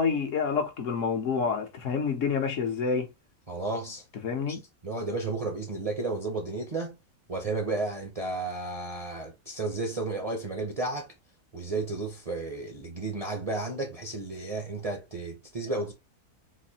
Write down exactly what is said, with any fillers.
ايه علاقته بالموضوع؟ تفهمني الدنيا ماشيه ازاي؟ خلاص. تفهمني. نقعد يا باشا بكره باذن الله كده ونظبط دنيتنا، وافهمك بقى يعني انت تستخدم ازاي تستخدم الاي اي في المجال بتاعك، وازاي تضيف آه، الجديد معاك بقى عندك، بحيث اللي إيه، انت ت- تسبق